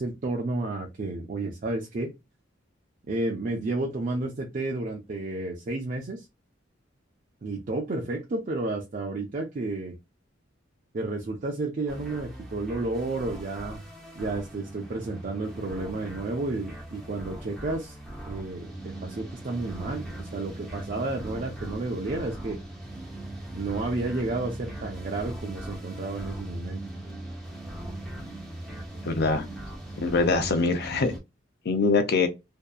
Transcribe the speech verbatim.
en torno a que, oye, ¿sabes qué? Eh, me llevo tomando este té durante seis meses y todo perfecto, pero hasta ahorita que, que resulta ser que ya no me quitó el dolor o ya, ya este, estoy presentando el problema de nuevo y, y cuando checas, eh, el paciente está muy mal. O sea, lo que pasaba no era que no le doliera, es que no había llegado a ser tan grave como se encontraba en ese momento. ¿Verdad? Es verdad, Samir. Sin duda que